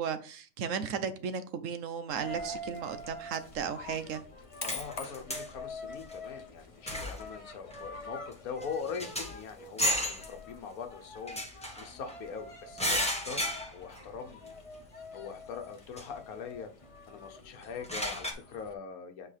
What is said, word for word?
هو كمان خدك بينك وبينه، ما قالكش كلمة قدام حد أو حاجة؟ اه اصغر مني بخمس سنين كمان، يعني مش يعني انا انسى الموقف ده، وهو قريب مني، يعني هو متربيين مع بعض، بس هو مش صاحبي قوي، بس هو احترم هو احترمني هو احترم قلت له حقك عليا، انا ما اقصدش حاجه على فكره، يعني